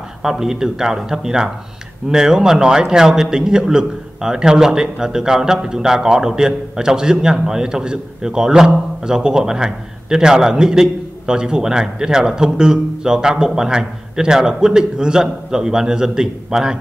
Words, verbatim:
pháp lý từ cao đến thấp như nào. Nếu mà nói theo cái tính hiệu lực uh, theo luật ấy, là từ cao đến thấp thì chúng ta có đầu tiên ở trong xây dựng nhá, nói đến trong xây dựng thì có luật do Quốc hội ban hành, tiếp theo là nghị định do Chính phủ ban hành, tiếp theo là thông tư do các bộ ban hành, tiếp theo là quyết định hướng dẫn do Ủy ban nhân dân tỉnh ban hành.